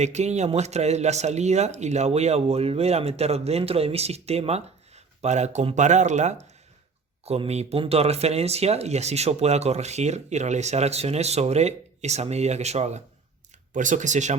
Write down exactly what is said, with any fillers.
pequeña muestra de la salida y la voy a volver a meter dentro de mi sistema para compararla con mi punto de referencia y así yo pueda corregir y realizar acciones sobre esa medida que yo haga. Por eso es que se llama